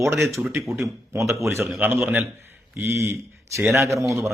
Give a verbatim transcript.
കോടതിയെ ചുരുട്ടിക്കൂട്ടി മോന്തക്ക് വലിച്ചെറിഞ്ഞു. കാരണം എന്ന് പറഞ്ഞാൽ ഈ ചേനാകർമ്മം എന്ന് പറഞ്ഞാൽ